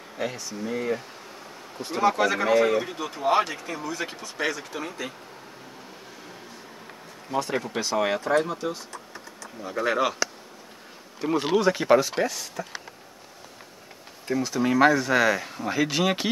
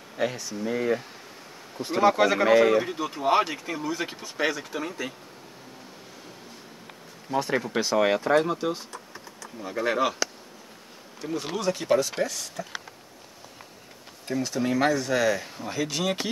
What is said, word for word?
R S seis, costura uma coisa que eu não falei no vídeo do outro áudio é que tem luz aqui pros pés, aqui também tem. Mostra aí pro pessoal aí atrás, Matheus. Vamos lá, galera, ó. Temos luz aqui para os pés, tá? Temos também mais é, uma redinha aqui.